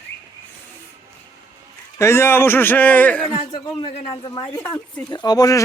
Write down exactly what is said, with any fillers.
এই যে অবশেষে অবশেষে